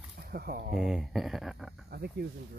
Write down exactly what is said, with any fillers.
Oh. I think he was in